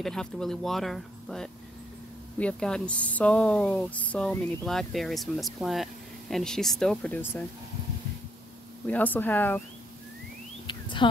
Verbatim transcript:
even have to really water, but we have gotten so, so many blackberries from this plant, and she's still producing. We also have tons